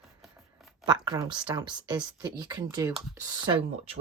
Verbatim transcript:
background stamps is that you can do so much with.